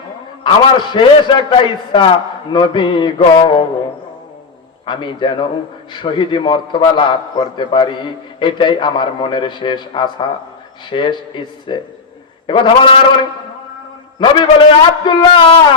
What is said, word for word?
আমার শেষ একটা ইচ্ছা নবী গো, আমি যেন শহীদি মর্তবা লাভ করতে পারি, এটাই আমার মনের শেষ আশা, শেষ ইচ্ছে। এ কথা বলার মানে নবী বলে আব্দুল্লাহ